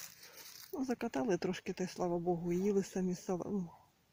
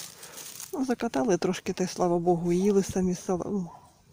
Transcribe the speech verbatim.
Ну, закатали трошки, та й слава Богу, їли самі салат.